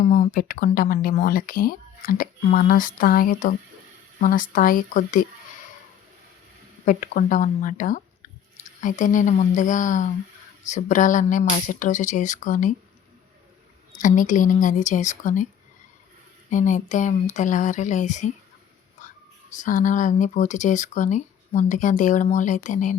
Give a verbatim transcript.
మేము పెట్టుకుంటామండి మూలకి. అంటే మన స్థాయితో మన స్థాయి కొద్దీ పెట్టుకుంటాం అన్నమాట. అయితే నేను ముందుగా శుభ్రాలన్నీ మరుసటి రోజు చేసుకొని అన్నీ క్లీనింగ్ అది చేసుకొని నేనైతే తెల్లవారి లేచి స్నానాలు అన్నీ పూర్తి చేసుకొని ముందుగా దేవుడి మూల అయితే నేను